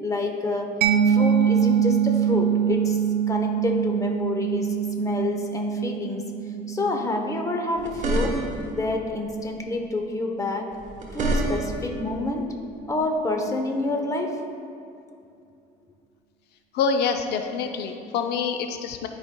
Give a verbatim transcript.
Like uh, fruit isn't just a fruit, it's connected to memories, smells, and feelings. So, have you ever had a fruit that instantly took you back to a specific moment or person in your life? Oh, yes, definitely. For me, it's the smell